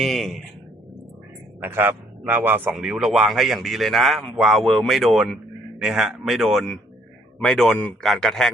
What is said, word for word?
นี่นะครับหน้าวาล์วสองนิ้วระวังให้อย่างดีเลยนะวาล์วเวิร์ไม่โดนนี่ฮะไม่โดนไม่โดนการกระแทก